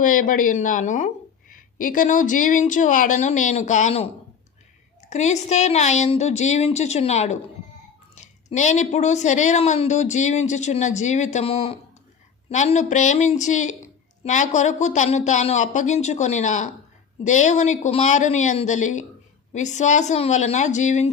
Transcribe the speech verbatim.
వేయబడి ఉన్నాను, ఇకను జీవించువాడను నేను కాను, క్రీస్తే నా యందు జీవించుచున్నాడు. నేనిప్పుడు శరీరమందు జీవించుచున్న జీవితము నన్ను ప్రేమించి నా కొరకు తన్ను తాను అప్పగించుకొనిన దేవుని కుమారుని యందలి విశ్వాసం వలన జీవించు